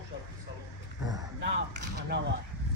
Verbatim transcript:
Na, ana var.